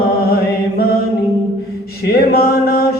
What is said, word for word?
মানি সে মানা